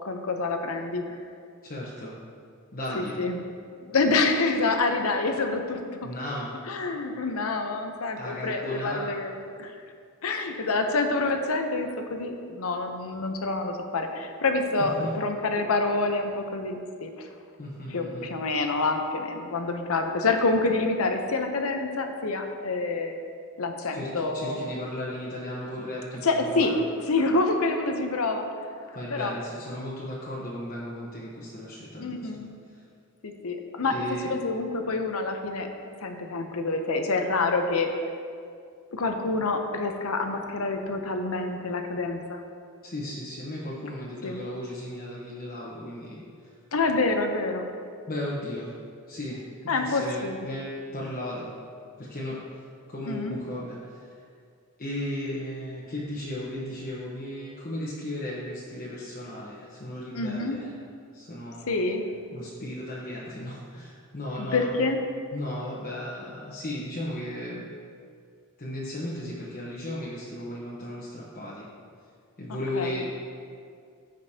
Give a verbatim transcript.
Qualcosa la prendi. Certo, Sì, Dario. sì. Da dai, esa Aridai soprattutto. Now. Now, un sacco, Hai pre capito preparo now? le esa al cento pro per cento io sto così no, non non ce l'ho, non lo so fare. Però hai visto Mh-mh. troncare le parole, un po' così, sì. Mh-mh, Più più o mh-mh. meno va, più o meno, quando mi capita. Cerco comunque di limitare sia la cadenza sia, ehm, Cerchi cerchi di l'accento parlare in italiano corretto ceh sì, comunque. sì, comunque uno ci prova, Fai bene, sì, però sono molto d'accordo, convengo con te che questa è una scelta giusta. Mh-mh. Sì, sì. Ma se ci pensi E comunque poi uno alla fine sente sempre dove sei, cioè è raro che qualcuno riesca a mascherare totalmente la cadenza. Sì, sì, sì, a me qualcuno m'ha detto che ho la Sì. voce simile alla Achille Lauro, quindi Ah, è vero, è vero. Beh, oddio, sì, Eh, un po' forse sì. ne è parlato, perché no comunque Mh-mh. vabbè. Ehm, che dicevo, che dicevo, che come descriverei il mio stile personale? Sono ribelle, Mh-mh. sono uno Sì? spirito tagliente, no, no, no, Perché? no, vabbè, sì, diciamo che tendenzialmente sì, perché al liceo mi vestivo con i pantaloni strappati e volevo che Okay.